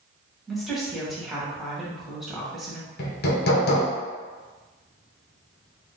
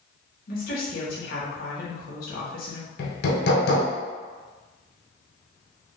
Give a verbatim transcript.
Mister Skeelty had a private enclosed office in a